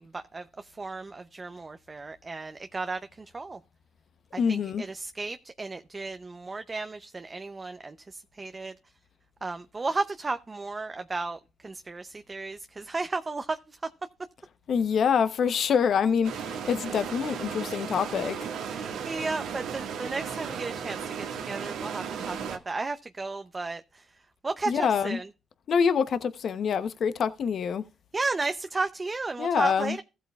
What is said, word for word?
a, a form of germ warfare, and it got out of control. I mm-hmm. think it escaped, and it did more damage than anyone anticipated. Um, but we'll have to talk more about conspiracy theories because I have a lot of them. Yeah, for sure. I mean, it's definitely an interesting topic. Yeah, but the, the next time we get a chance to get together, we'll have to talk about that. I have to go, but we'll catch yeah. up soon. No, yeah, we'll catch up soon. Yeah, it was great talking to you. Yeah, nice to talk to you, and we'll yeah. talk later.